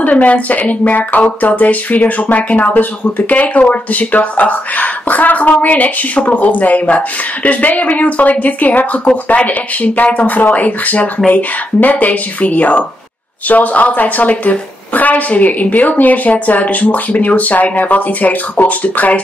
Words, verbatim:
de mensen. En ik merk ook dat deze video's op mijn kanaal best wel goed bekeken worden. Dus ik dacht, ach, we gaan gewoon weer een Action shoplog opnemen. Dus ben je benieuwd wat ik dit keer heb gekocht bij de Action? Kijk dan vooral even gezellig mee met deze video. Zoals altijd zal ik de prijzen weer in beeld neerzetten. Dus mocht je benieuwd zijn wat iets heeft gekost, de prijs